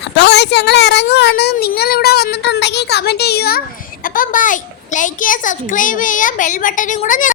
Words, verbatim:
അപ്പോൾ ഞങ്ങൾ ഇറങ്ങുവാണ്. നിങ്ങൾ ഇവിടെ വന്നിട്ടുണ്ടെങ്കിൽ കമന്റ് ചെയ്യുക. അപ്പം ബൈ. ലൈക്ക് ചെയ്യുക, സബ്സ്ക്രൈബ് ചെയ്യുക, ബെൽ ബട്ടനും കൂടെ